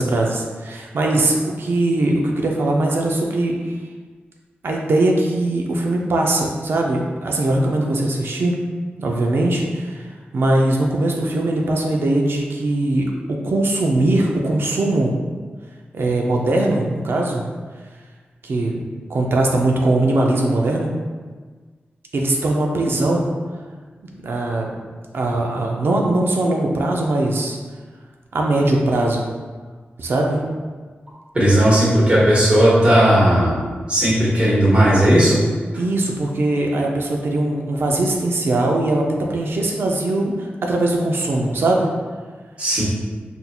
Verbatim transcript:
frases. Mas o que, o que eu queria falar mais era sobre a ideia que o filme passa, sabe? Assim, eu recomendo você assistir, obviamente, mas no começo do filme ele passa uma ideia de que o consumir, o consumo é, moderno, no caso, que contrasta muito com o minimalismo moderno, ele se torna uma prisão, ah, ah, ah, não, não só a longo prazo, mas a médio prazo, sabe? Prisão, assim, porque a pessoa tá sempre querendo mais, é isso? Isso, porque aí a pessoa teria um, um vazio existencial e ela tenta preencher esse vazio através do consumo, sabe? Sim.